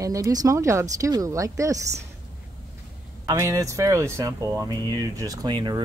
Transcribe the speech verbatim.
And they do small jobs too, like this. I mean, it's fairly simple. I mean, you just clean the roof.